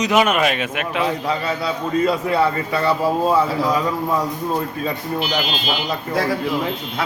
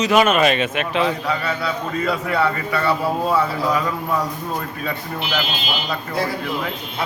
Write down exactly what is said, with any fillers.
দুই ধরনের হয়ে গেছে, একটা ঢাকায় যা পড়ি আছে আগের টাকা পাবো, আগে নয় হাজার মাল দিছিল ওই টিকার চিনি ওটা এখন ফটো লাগতে